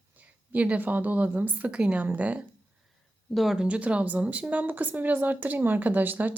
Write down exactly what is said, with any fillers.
Bir defa doladım. Sık iğnemde dördüncü trabzanım. Şimdi ben bu kısmı biraz arttırayım arkadaşlar.